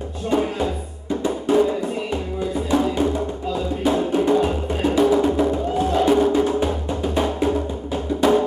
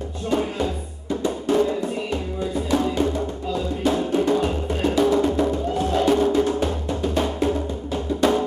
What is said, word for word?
Join us. We're a team. We're extending other people to be part of the family.